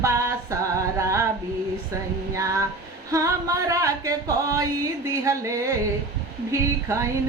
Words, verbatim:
सारा बिसैया हमरा के कोई दिहले भीखैन